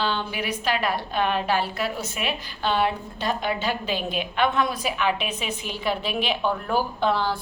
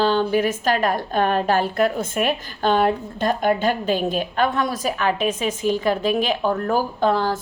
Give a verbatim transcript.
बिरिस्ता डाल डालकर उसे ढक देंगे। अब हम उसे आटे से सील कर देंगे और लोग